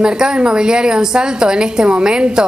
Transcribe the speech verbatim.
El mercado inmobiliario en Salto en este momento